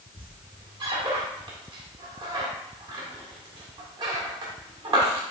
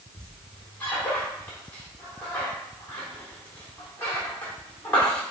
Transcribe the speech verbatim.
(no speech)